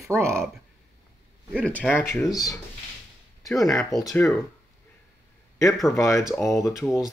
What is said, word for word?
prob. It attaches to an Apple two. It provides all the tools